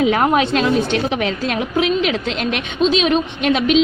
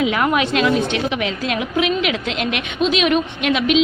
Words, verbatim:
എല്ലാം വായിച്ച് ഞങ്ങൾ മിസ്റ്റേക്കൊക്കെ വരുത്തി ഞങ്ങൾ പ്രിൻ്റ് എടുത്ത് എൻ്റെ പുതിയൊരു എന്താ ബില്ല്